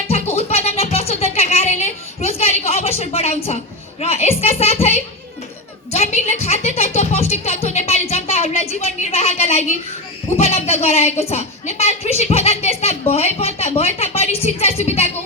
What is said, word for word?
उत्पादन र प्रशोधनका कार्यले रोजगारीको अवसर बढाउँछ र यसका साथै जमिनले खाद्य तत्त्व पौष्टिक तत्त्व नेपाली जनताहरूलाई जीवन निर्वाहका लागि उपलब्ध गराएको छ। नेपाल कृषि प्रधान देश भए भए तापनि सिंचाइ सुविधाको